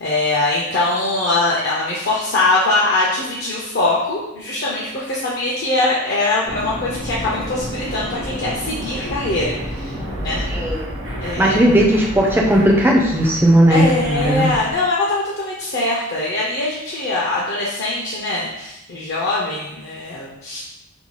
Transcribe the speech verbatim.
É, então ela, ela me forçava a dividir o foco, justamente porque eu sabia que era, era é uma coisa que acaba impossibilitando para quem quer seguir a carreira, né? É, Mas viver de esporte é complicadíssimo, né? É, não, ela estava totalmente certa. E ali a gente, adolescente, né? Jovem, né?